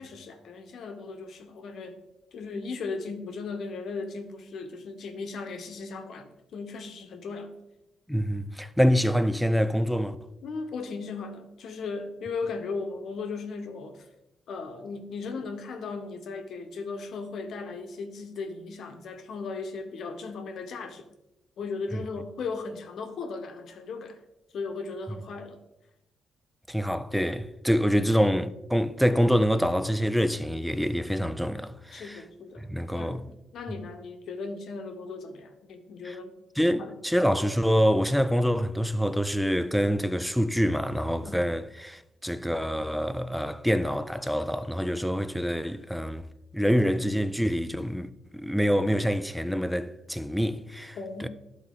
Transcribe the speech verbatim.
实是啊，感觉你现在的工作就是吧，我感觉就是医学的进步真的跟人类的进步是就是紧密相连、息息相关的，就确实是很重要的。嗯，那你喜欢你现在的工作吗？嗯，我挺喜欢的，就是因为我感觉我们工作就是那种，呃，你你真的能看到你在给这个社会带来一些积极的影响，你在创造一些比较正方面的价值，我会觉得就是那种会有很强的获得感和成就感，所以我会觉得很快乐。挺好，对，这个我觉得这种工在工作能够找到这些热情也也也非常重要，是的，是的。能那够。那你呢？你觉得你现在的工作怎么样？你你觉得？其实其实老实说，我现在工作很多时候都是跟这个数据嘛，然后跟这个呃电脑打交道，然后有时候会觉得，嗯，人与人之间的距离就没有没有像以前那么的紧密。哦，